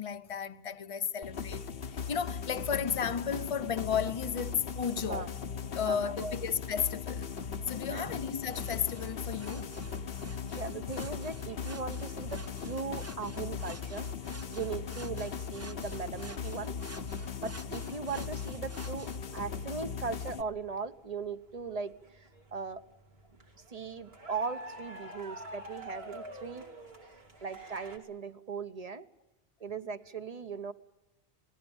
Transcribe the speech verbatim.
like that that you guys celebrate? You know, like for example, for Bengalis, it's Pujo, हाँ. uh, the biggest festival. So, do you have any such festival for you? Yeah, the thing is that if you want to see the true Ahom culture, you need to like see the Melamiti one. But if you want to see the true Assamese culture, all in all, you need to like uh, see all three bihus that we have in three like times in the whole year. It is actually, you know,